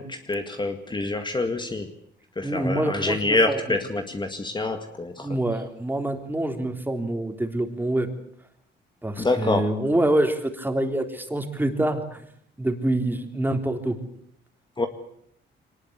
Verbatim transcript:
Tu peux être euh, plusieurs choses aussi. Tu peux faire euh, Moi, moi, je me ingénieur, tu peux forme. être mathématicien, tu peux être... euh, Ouais, moi maintenant, je me forme au développement web. Parce que, D'accord. ouais, ouais, je veux travailler à distance plus tard, depuis n'importe où. Ouais.